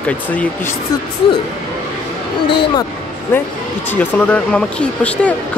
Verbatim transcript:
一回追撃しつつでまあねいちいをそのままキープして